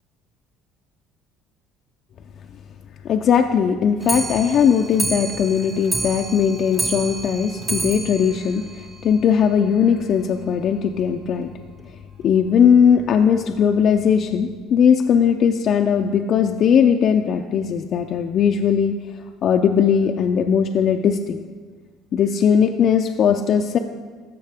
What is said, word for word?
Exactly. In fact, I have noticed that communities that maintain strong ties to their tradition tend to have a unique sense of identity and pride. Even amidst globalization, these communities stand out because they retain practices that are visually, audibly, and emotionally distinct. This uniqueness fosters